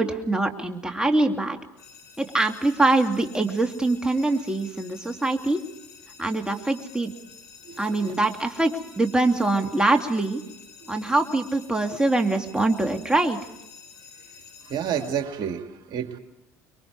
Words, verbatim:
good nor entirely bad. It amplifies the existing tendencies in the society and it affects the I mean that effect depends on largely on how people perceive and respond to it, right? Yeah, exactly. It